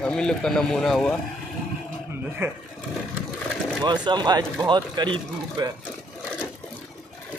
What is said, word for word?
हम ही लोग का नमूना हुआ। मौसम आज बहुत करीब धूप है।